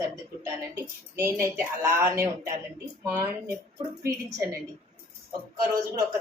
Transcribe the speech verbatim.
సర్దుకుంటానండి. నేనైతే అలానే ఉంటానండి. మా ఆయనని ఎప్పుడు పీడించానండి. ఒక్కరోజు కూడా ఒక